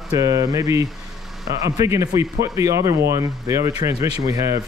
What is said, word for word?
Uh, maybe uh, I'm thinking if we put the other one, the other transmission we have